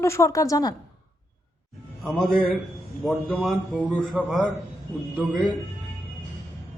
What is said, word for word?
সরকার জানান, আমাদের বর্ধমান পৌরসভার উদ্যোগে